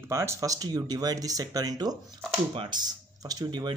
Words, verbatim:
parts. First you divide this sector into two parts. First you divide